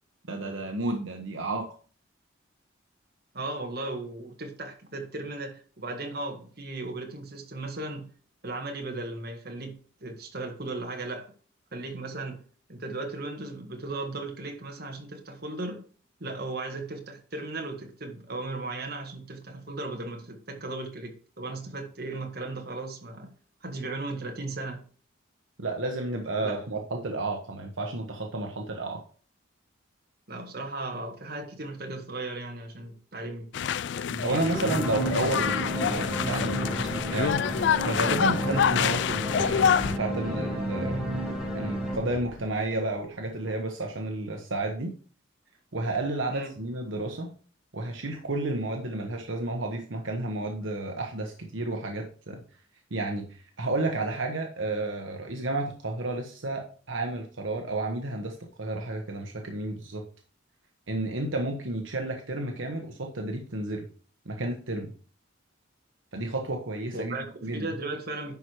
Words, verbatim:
ده ده ده موت، ده دي إعاقة. اه والله، وتفتح كده التيرمينال، وبعدين اه في اوبريتنج سيستم مثلا في العملي، بدل ما يخليك تشتغل كود ولا حاجه، لا، خليك مثلا انت دلوقتي الويندوز بتضغط دبل كليك مثلا عشان تفتح فولدر، لا هو عايزك تفتح التيرمينال وتكتب اوامر معينه عشان تفتح الفولدر بدل ما تتك دبل كليك. طب انا استفدت ايه ما الكلام ده خلاص ما حدش بيعمله من ثلاثين سنه. لا، لازم نبقى في لا مرحلة الإعاقة، ما ينفعش نتخطى مرحلة الإعاقة. لا بصراحه في حاجات كتير محتاجه تتغير يعني عشان التعليم يبقى أولا كويس. مثلا لو أول يعني بتاعت ال- القضايا المجتمعية بقى والحاجات اللي هي بس عشان الساعات دي، وهقلل عدد مم. سنين الدراسة، وهشيل كل المواد اللي ملهاش لازمة، وهضيف مكانها مواد أحدث كتير وحاجات. يعني هقول لك على حاجة، آه، رئيس جامعة القاهرة لسه عامل قرار، أو عميد هندسة القاهرة حاجة كده، مش فاكر مين بالظبط، إن أنت ممكن يتشال لك ترم كامل قصاد تدريب تنزله مكان الترم. فدي خطوة كويسة جدا والله في ده جدا. دلوقتي فعلا